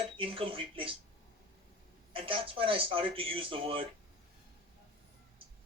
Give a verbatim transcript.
income replacement. And that's when I started to use the word